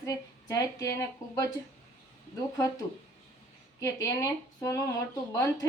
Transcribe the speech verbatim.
જાય તેને ખૂબ જ દુઃખ હતું કે તેને સોનું મળતું બંધ